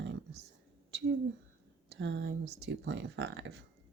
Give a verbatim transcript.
times two times two point five.